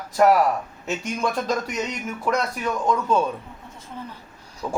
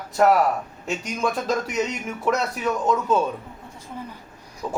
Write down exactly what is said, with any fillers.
আচ্ছা এই তিন বছর ধরে তুই এই করে আসছিস ওর উপর?